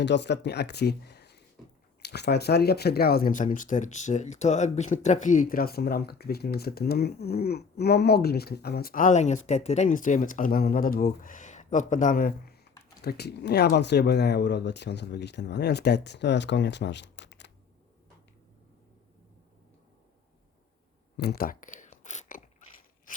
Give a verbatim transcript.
do ostatniej akcji. Szwajcaria przegrała z Niemcami cztery trzy. To jakbyśmy trafili teraz tą ramkę, to byśmy niestety, no, no mogli mieć ten awans, ale niestety remisujemy z Albanią dwa do dwóch. Odpadamy. Taki, nie awansujemy na Euro dwa tysiące dwudziesty drugi. No niestety, to jest koniec marzec. No tak.